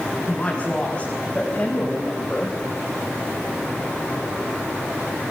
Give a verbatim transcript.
My class, the annual number.